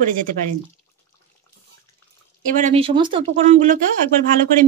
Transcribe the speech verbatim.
করে যেতে পারেন। এবার আমি সমস্ত উপকরণগুলোকেও একবার ভালো করে